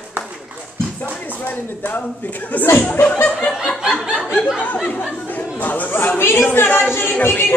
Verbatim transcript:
Somebody's writing it down because... Sweetie's not actually making